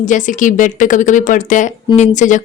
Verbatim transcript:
जैसे कि बेड पे कभी कभी पड़ते हैं, नींद से जग